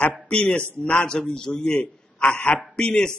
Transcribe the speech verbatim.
Happiness ના જવી જોઈએ. આ હેપીનેસ